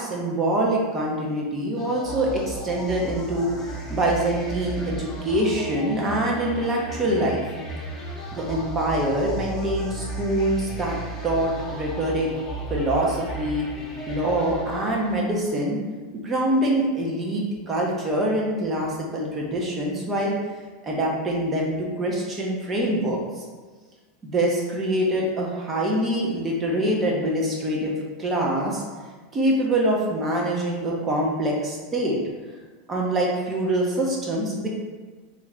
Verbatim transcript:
Symbolic continuity also extended into Byzantine education and intellectual life. The empire maintained schools that taught rhetoric, philosophy, law, and medicine, grounding elite culture in classical traditions while adapting them to Christian frameworks. This created a highly literate administrative class capable of managing a complex state. Unlike feudal systems,